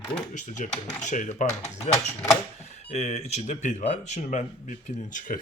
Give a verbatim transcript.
Bu işte ceplerin şeyle parmak iziyle açılıyor. Ee, içinde pil var. Şimdi ben bir pilini çıkarayım.